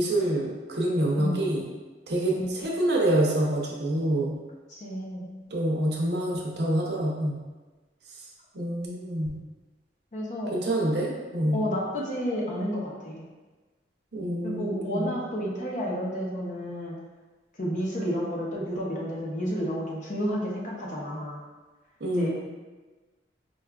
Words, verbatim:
미술 그림 영역이 되게 세분화되어 있어가지고 그치. 또 어, 전망이 좋다고 하더라고. 음, 그래서 괜찮은데? 어, 응. 나쁘지 않은 것 같아. 그리고 음, 워낙 또 이탈리아 이런 데서는 그 미술 이런 거를 또 유럽 이런 데서 미술 이런 걸 좀 중요하게 생각하잖아. 이제 음,